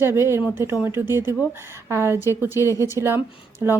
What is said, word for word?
যাবে এর মধ্যে টমেটো দিয়ে দেব আর যে কুচিয়ে রেখেছিলাম লঙ্কা